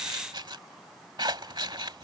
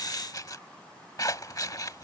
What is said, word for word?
(no speech)